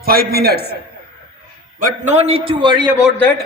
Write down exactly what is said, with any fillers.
five minutes. But no need to worry about that.